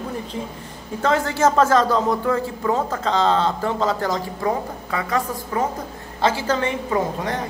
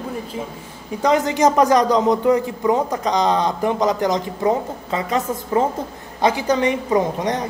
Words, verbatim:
bonitinho. Então esse aqui, rapaziada, ó, motor aqui pronto, a, a tampa lateral aqui pronta, carcaças pronta, aqui também pronto, né?